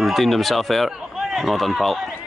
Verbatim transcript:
Redeemed himself there. Well done, pal.